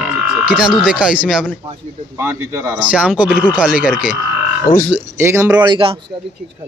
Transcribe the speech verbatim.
कितना दूध देखा इसमें आपने? पाँच लीटर। पाँच लीटर शाम को बिल्कुल खाली करके। और उस एक नंबर वाली का